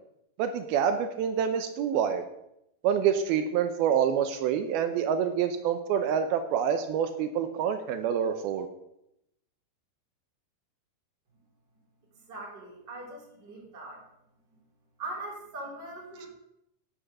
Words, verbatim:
but the gap between them is too wide. One gives treatment for almost free, and the other gives comfort at a price most people can't handle or afford. Exactly. I just believe that. And as somewhere who